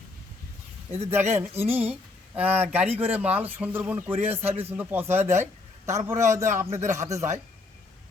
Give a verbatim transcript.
এই যে দেখেন ইনি গাড়ি করে মাল সুন্দরবন কোরিয়ার সার্ভিস কিন্তু পৌঁছায় দেয়, তারপরে হয়তো আপনাদের হাতে যায়।